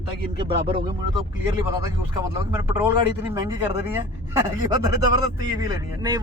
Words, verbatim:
ताकि इनके बराबर हो गए। मुझे तो क्लियरली पता था कि उसका मतलब कि मैंने पेट्रोल गाड़ी इतनी महंगी कर देनी है कि बंदे ने जबरदस्ती भी लेनी है। नहीं